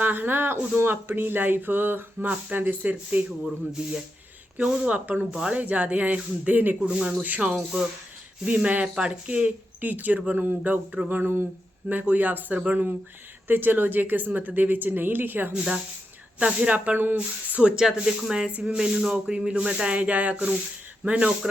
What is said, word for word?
ਹਨਾ ਉਦੋਂ ਆਪਣੀ ਲਾਈਫ ਮਾਪਿਆਂ ਦੇ ਸਿਰ ਤੇ ਹੋਰ ਹੁੰਦੀ ਹੈ, ਕਿਉਂ ਉਦੋਂ ਆਪਾਂ ਨੂੰ ਬਾਹਲੇ ਜ਼ਿਆਦਾ ਐ ਹੁੰਦੇ ਨੇ ਕੁੜੀਆਂ ਨੂੰ ਸ਼ੌਂਕ ਵੀ ਮੈਂ ਪੜ੍ਹ ਕੇ ਟੀਚਰ ਬਣੂੰ, ਡਾਕਟਰ ਬਣੂੰ, ਮੈਂ ਕੋਈ ਅਫਸਰ ਬਣੂੰ। ਤੇ ਚਲੋ ਜੇ ਕਿਸਮਤ ਦੇ ਵਿੱਚ ਨਹੀਂ ਲਿਖਿਆ ਹੁੰਦਾ ਤਾਂ ਫਿਰ ਆਪਾਂ ਨੂੰ ਸੋਚਿਆ ਤਾਂ ਦੇਖੋ ਮੈਂ ਸੀ ਵੀ ਮੈਨੂੰ ਨੌਕਰੀ ਮਿਲੂ, ਮੈਂ ਤਾਂ ਐਂ ਜਾਇਆ ਕਰੂੰ, ਮੈਂ ਨੌਕਰ